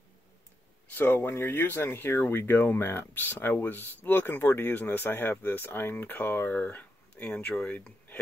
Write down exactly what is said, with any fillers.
So when you're using Here We Go maps, I was looking forward to using this. I have this Eincar Android